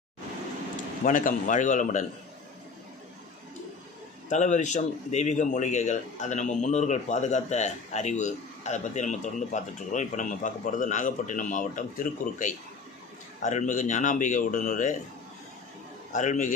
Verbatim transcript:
வணக்கம், வாழ்க வளமுடன். தலவருஷம், தெய்வீக மூலிகைகள், அதை நம்ம முன்னோர்கள் பாதுகாத்த அறிவு, அதை பற்றி நம்ம தொடர்ந்து பார்த்துட்ருக்குறோம். இப்போ நம்ம பார்க்க போகிறது நாகப்பட்டினம் மாவட்டம் திருக்குறுக்கை அருள்மிகு ஞானாம்பிகை உடனுரை அருள்மிகு